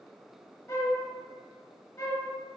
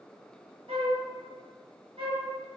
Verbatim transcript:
(no speech)